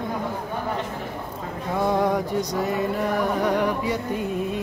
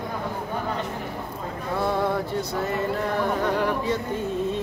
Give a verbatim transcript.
आज ज़ैनब यतीम